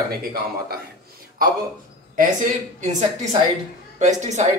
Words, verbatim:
करने के काम आता है। अब ऐसे इंसेक्टिसाइड, पेस्टिसाइड